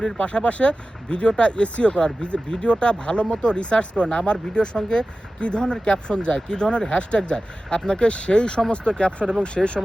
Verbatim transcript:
এর পাশাপাশি ভিডিওটা এসইও করার, ভিডিওটা ভালো মতো রিসার্চ করেন আমার ভিডিওর সঙ্গে কী ধরনের ক্যাপশন যায়, কী ধরনের হ্যাশট্যাগ যায়, আপনাকে সেই সমস্ত ক্যাপশন এবং সেই